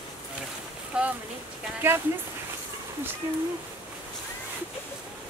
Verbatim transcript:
ها مني كيف نس مشكلة